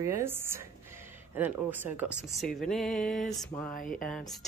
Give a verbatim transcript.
And then also got some souvenirs, my um,